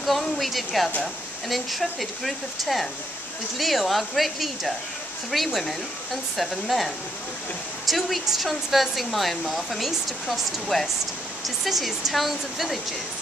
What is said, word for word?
Gone we did gather, an intrepid group of ten, with Leo our great leader, three women and seven men. Two weeks transversing Myanmar from east across to west, to cities, towns and villages,